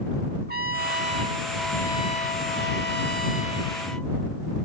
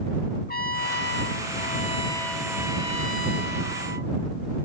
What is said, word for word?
(no speech)